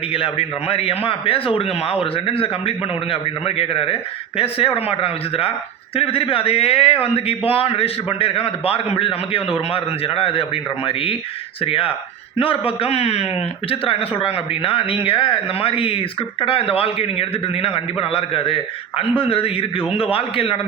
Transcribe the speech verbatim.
படிக்கலை அப்படின்ற மாதிரி, அம்மா பேச விடுங்கம்மா, ஒரு சென்டென்ஸை கம்ப்ளீட் பண்ண விடுங்க அப்படின்ற மாதிரி கேட்குறாரு. பேசவே விட மாட்டாங்க விசித்ரா. திருப்பி திருப்பி அதே வந்து கீப் ஆன் ரெஜிஸ்டர் பண்ணிட்டே இருக்காங்க. அது பார்க்கும்போது நமக்கே வந்து ஒரு மாதிரி இருந்துச்சு, என்னடா இது அப்படின்ற மாதிரி. சரியா, இன்னொரு பக்கம் விசித்ரா என்ன சொல்கிறாங்க அப்படின்னா, நீங்கள் இந்த மாதிரி ஸ்கிரிப்டடாக இந்த வாழ்க்கையை நீங்கள் எடுத்துகிட்டு இருந்தீங்கன்னா கண்டிப்பாக நல்லா இருக்காது. அன்புங்கிறது இருக்குது, உங்கள் வாழ்க்கையில் நடந்த